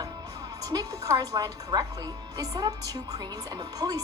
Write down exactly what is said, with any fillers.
To make the cars land correctly, they set up two cranes and a pulley